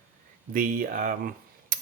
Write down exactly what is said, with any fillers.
the um,